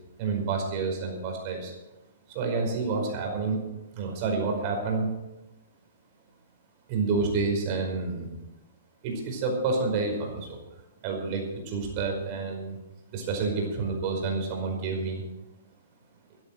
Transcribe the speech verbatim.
I mean past years and past lives, so I can see what's happening. Uh, sorry, what happened in those days, and it's it's a personal diary for me. So I would like to choose that, and the special gift from the person someone gave me,